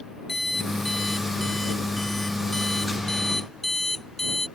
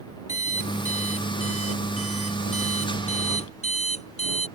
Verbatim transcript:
(no speech)